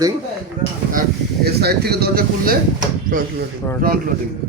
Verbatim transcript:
আর এই সাইড থেকে দরজা খুললে ফ্রন্ট লোডিং ফ্রন্ট লোডিং